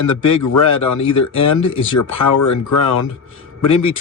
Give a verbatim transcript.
And the big red on either end is your power and ground. But in between